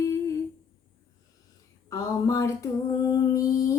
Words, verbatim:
আমার তুমি